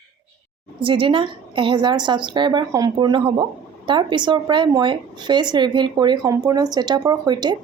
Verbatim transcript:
যিদিনা এহেজাৰ ছাবস্ক্ৰাইবাৰ সম্পূৰ্ণ হ'ব তাৰ পিছৰ পৰাই মই ফেচ ৰিভিল কৰি সম্পূৰ্ণ ছেটআপৰ সৈতে